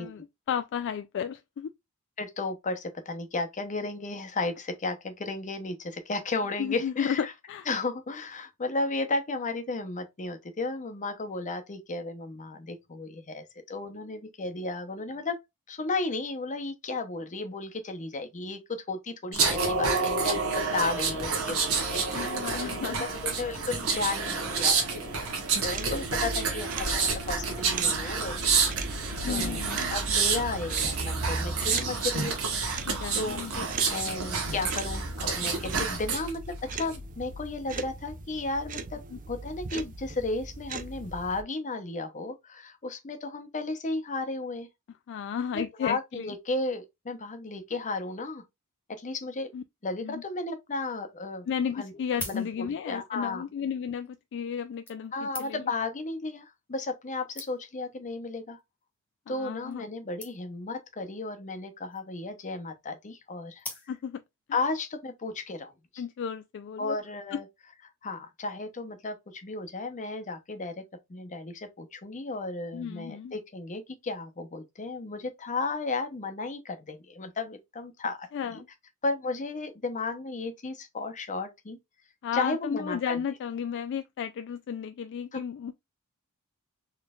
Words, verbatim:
पापा हाइपर। फिर तो ऊपर से पता नहीं क्या-क्या गिरेंगे, साइड से क्या-क्या गिरेंगे, नीचे से क्या-क्या उड़ेंगे। तो मतलब ये था कि हमारी तो हिम्मत नहीं होती थी और मम्मा को बोला ठीक है भाई मम्मा देखो ये है ऐसे, तो उन्होंने भी कह दिया, उन्होंने मतलब सुना ही नहीं, बोला ये क्या बोल रही है, बोल के चली जाएगी, ये कुछ होती थोड़ी है ऐसी बातें, क्या बतला रही है इसके मुँह से। मतलब उन्होंने बिल्कुल ध्यान ही नहीं दिया। तो उनको भी पता था कि ऐसा तो मतलब पॉसिबल ही नहीं है वो। तो अब मेरा एक मतलब मैं क्यों मत रही थी, तो मैं क्या करूँ? और मैं कहती बिना मतलब अच्छा मेरे को ये लग रहा था कि यार मतलब होता है ना कि जिस रेस में हमने भाग ही ना लिया हो, उसमें तो हम पहले से ही हारे हुए हैं। हाँ, मैं भाग एग्ज़ैक्टली। लेके मैं भाग लेके हारूँ ना, एटलीस्ट मुझे हुँ, लगेगा हुँ। तो मैंने अपना अ, मैंने कुछ फन किया मतलब ज़िंदगी वो में, किया ऐसा ना हो हाँ। कि मैंने बिना कुछ किए अपने कदम हाँ, पीछे ले मतलब लिए। भाग ही नहीं लिया, बस अपने आप से सोच लिया कि नहीं मिलेगा। तो हाँ, ना हाँ। मैंने बड़ी हिम्मत करी और मैंने कहा भैया जय माता दी और आज तो मैं पूछ के रहूँगी। ज़ोर से बोलो। और अ, हाँ, चाहे तो मतलब कुछ भी हो जाए, मैं जाके डायरेक्ट अपने डैडी से पूछूँगी और अ, हुँ, मैं हुँ। देखेंगे कि क्या वो बोलते हैं। मुझे था यार मना ही कर देंगे, मतलब एकदम था अच्छा। कि पर मुझे दिमाग में ये चीज़ फॉर श्योर थी, चाहे हाँ, वो तो मैं वो मना कर जानना दें। चाहूँगी, मैं भी एक्साइटेड हूँ सुनने के लिए कि